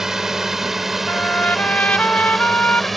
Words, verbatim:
(no speech)